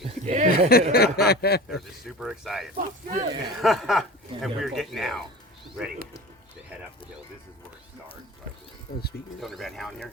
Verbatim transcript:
Yeah. They're just super excited. Yeah. And we're getting now ready to head up the hill. This is where it starts. Right? Oh, speakers. Thunderbat Hound here.